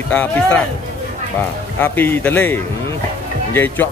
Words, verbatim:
api serat, bah, api telur, jadi cuak